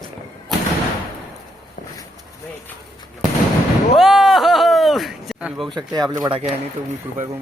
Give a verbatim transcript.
तुम्ही बघू शकता आपले फटाके आणि तुम्ही कृपया करून